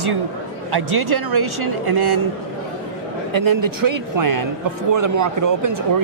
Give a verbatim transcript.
do idea generation and then and then the trade plan before the market opens, or